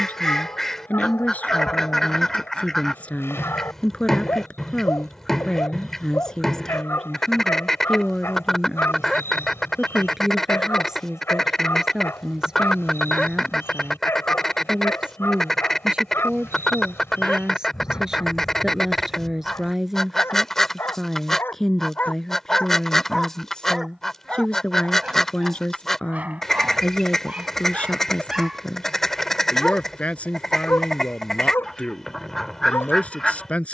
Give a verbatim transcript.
time, an English traveller arrived at Liebenstein, and put up at the Krone, where, as he was tired and hungry, he ordered an early supper. Look what a beautiful house he has built for himself and his family on the mountainside. Her lips moved, and she poured forth the last petitions that left her as rising fleets of fire, kindled by her pure and ardent soul. She was the wife of one Joseph Arden, a Jaeger who was shot by smugglers. Your fancying farming will not do. The most expensive